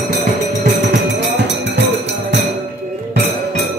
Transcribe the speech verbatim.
(no speech)